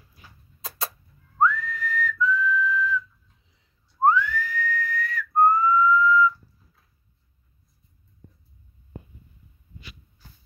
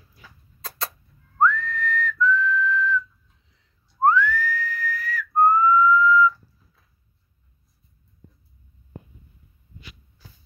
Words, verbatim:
(no speech)